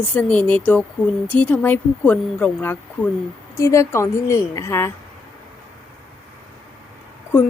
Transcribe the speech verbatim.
เสน่ห์ในตัวคุณที่ทำให้ผู้คนหลงรักคุณที่เลือกกองที่หนึ่งนะคะคุณ